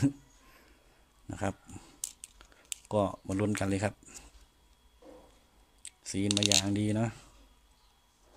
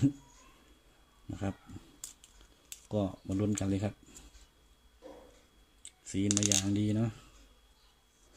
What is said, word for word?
นะครับก็มาลุ้นกันเลยครับซีนมาอย่างดีนะ